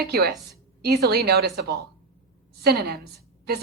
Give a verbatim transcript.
Conspicuous, easily noticeable. Synonyms: